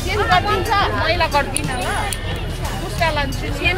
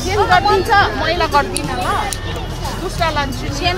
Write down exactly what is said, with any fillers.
मैला गर्दिन ल दुस्का लान्छु